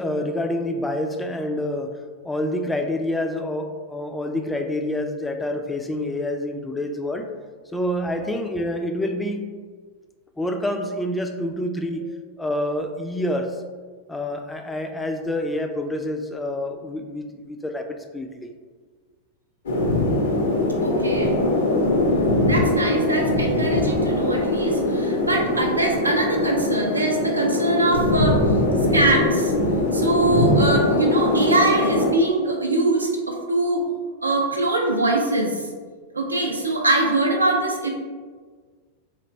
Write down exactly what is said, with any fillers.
uh, regarding the biased and uh, all the criterias or, or all the criterias that are facing A Is in today's world. So I think uh, it will be overcomes in just two to three uh, years uh, a- a- as the A I progresses uh, with, with, with a rapid speedly. Okay. That's nice. That's encouraging to know at least. But uh, there's another concern. There's the concern of uh, scams. So, uh, you know, A I is being used to uh, clone voices. Okay, so I heard about this in